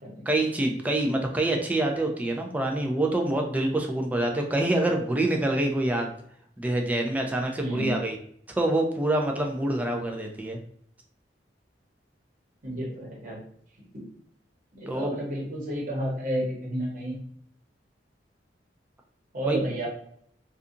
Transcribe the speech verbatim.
कई चीज कई मतलब कई अच्छी यादें होती है ना पुरानी, वो तो बहुत दिल को सुकून पहुंचाते हो। कहीं अगर बुरी निकल गई कोई याद, देह जहन में अचानक से बुरी आ हम्म। गई, तो वो पूरा मतलब मूड खराब कर देती है। ये तो है यार। ये तो तो आपने बिल्कुल सही कहा है कि कहीं ना कहीं। और वही, बताइए आप।